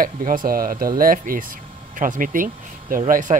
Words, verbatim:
because uh, the left is transmitting, the right side